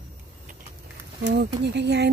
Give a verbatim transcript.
Ồ, cái này cái gai